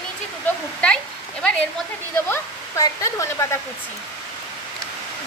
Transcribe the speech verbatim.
নিয়েছি দুটো ভুট্টাই। এবার এর মধ্যে দিয়ে দেবো কয়েকটা ধনেপাতা কুচি।